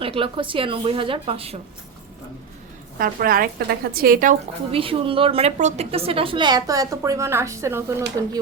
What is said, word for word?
এক লক্ষ ছিয়ানব্বই হাজার পাঁচশো। তারপরে আরেকটা দেখাচ্ছে, এটাও খুবই সুন্দর, মানে প্রত্যেকটা সেট আসলে এত এত পরিমাণ আসছে নতুন নতুন কি